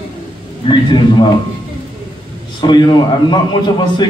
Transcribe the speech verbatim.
Greetings, man. So, you know, I'm not much of a singer.